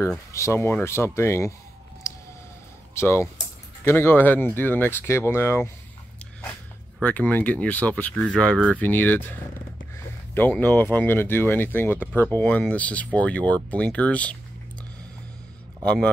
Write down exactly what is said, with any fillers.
or someone or something. So gonna go ahead and do the next cable now. Recommend getting yourself a screwdriver if you need it. Don't know if I'm gonna do anything with the purple one. This is for your blinkers. I'm not